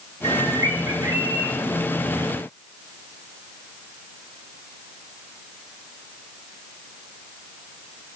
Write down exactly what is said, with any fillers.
(no speech)